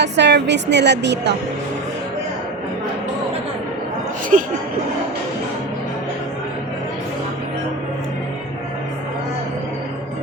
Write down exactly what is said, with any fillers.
Service nila dito.